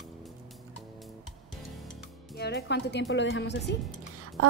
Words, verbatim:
¿Y ahora cuánto tiempo lo dejamos así?